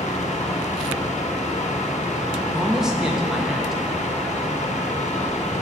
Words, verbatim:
Almost into my hand.